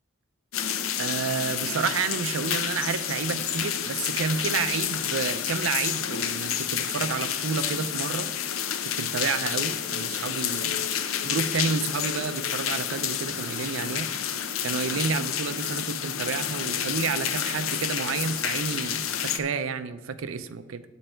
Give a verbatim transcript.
آه بصراحة يعني مش هقول ان انا عارف لعيبة كتير، بس كان في لعيب كام لعيب كنت بتفرج على بطولة كده في مرة كنت متابعها قوي من صحابي، جروب تاني من صحابي بقى بيتفرجوا على فجر وكده كانوا قايلين لي عليها، كانوا قايلين لي على البطولة دي فانا كنت متابعها وقالوا لي على كام حد كده معين في عيني فاكراه يعني وفاكر اسمه كده.